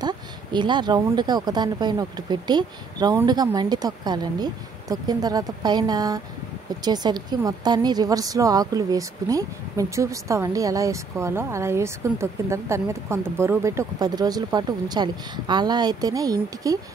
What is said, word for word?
తర్వాత ఇలా రౌండ్గా ఒకదానిపైన ఒకటి పెట్టి రౌండ్గా మండి తొక్కాలండి. తొక్కిన తర్వాత పైన వచ్చేసరికి మొత్తాన్ని రివర్స్లో ఆకులు వేసుకుని మేము చూపిస్తామండి ఎలా వేసుకోవాలో. అలా వేసుకుని తొక్కిన తర్వాత దాని మీద కొంత బరువు పెట్టి ఒక పది రోజుల పాటు ఉంచాలి. అలా అయితేనే ఇంటికి